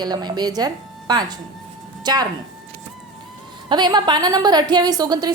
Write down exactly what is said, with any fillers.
લમાય બે હજાર પાંચમું ચારમું. હવે એમાં પાના નંબર અઠ્યાવીસ ઓગણત્રીસ